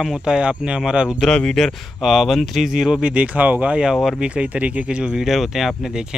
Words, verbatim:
होता है। आपने हमारा Rudra weeder one three zero भी देखा होगा, या और भी कई तरीके के जो वीडर होते हैं आपने देखे